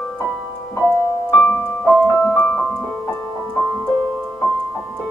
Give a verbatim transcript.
(no speech)